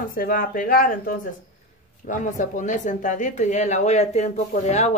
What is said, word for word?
se va a pegar, entonces vamos a poner sentadito y ya la olla tiene un poco de agua.